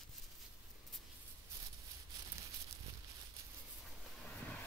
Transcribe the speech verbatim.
(no speech)